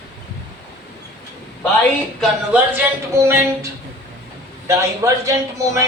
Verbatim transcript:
by convergent moment, divergent moment